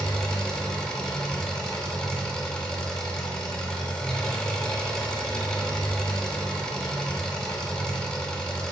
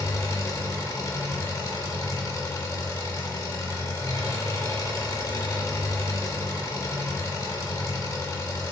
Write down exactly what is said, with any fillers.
(no speech)